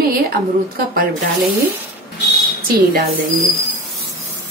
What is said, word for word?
ये अमरूद का पल्प डालेंगे, चीनी डाल देंगे।